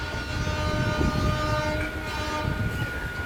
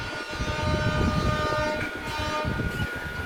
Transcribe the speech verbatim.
(no speech)